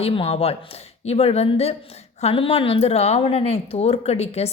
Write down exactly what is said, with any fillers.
ஆவாள். இவள் வந்து ஹனுமான் வந்து ராவணனை தோற்கடிக்க